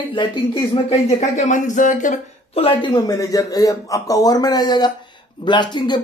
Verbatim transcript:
Lighting के इसमें कहीं देखा क्या मानिक सर के, तो लाइटिंग में मैनेजर आपका ओवरमैन आ जाएगा। ब्लास्टिंग के